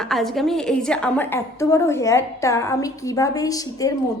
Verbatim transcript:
আজকে আমি এই যে আমার এত বড় হেয়ারটা আমি কিভাবে শীতের মধ্যে